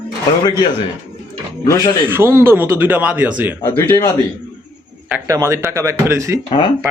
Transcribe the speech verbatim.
ওর উপরে কি আছে? ব্লু শাড়ি সুন্দর মতো দুইটা মাদি আছে। আর দুইটাই মাদি? একটা মাদির টাকা ব্যাক করে দিছি। হ্যাঁ